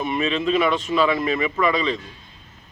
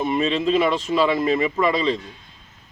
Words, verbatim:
మీరు ఎందుకు నడుస్తున్నారని మేము ఎప్పుడు అడగలేదు.